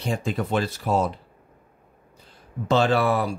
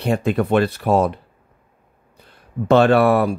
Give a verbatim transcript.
Can't think of what it's called. But, um,